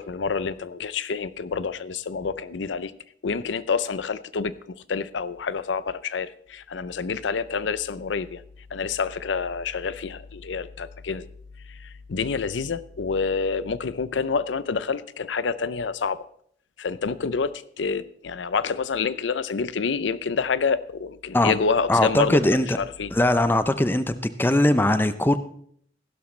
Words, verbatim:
من المره اللي انت ما نجحتش فيها، يمكن برضه عشان لسه الموضوع كان جديد عليك، ويمكن انت اصلا دخلت توبيك مختلف او حاجه صعبه، انا مش عارف. انا لما سجلت عليها الكلام ده لسه من قريب يعني، انا لسه على فكره شغال فيها اللي هي بتاعت ماكنزي. الدنيا لذيذه، وممكن يكون كان وقت ما انت دخلت كان حاجه تانية صعبه، فانت ممكن دلوقتي ت... يعني ابعت لك مثلا اللينك اللي انا سجلت بيه، يمكن ده حاجه ويمكن هي أع- جواها اقسام برضه اعتقد انت مش انت عارفين. لا لا انا اعتقد انت بتتكلم عن الكود